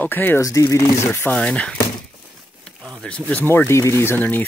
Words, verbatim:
Okay, those D V Ds are fine. Oh, there's, there's more D V Ds underneath.